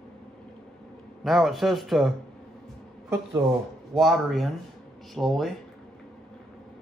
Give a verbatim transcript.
Now it says to put the water in slowly.